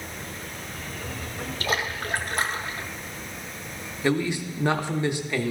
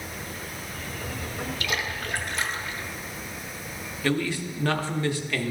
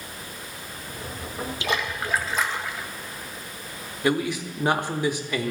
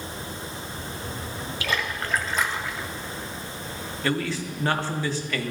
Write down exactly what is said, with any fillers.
At least not from Miss Ng.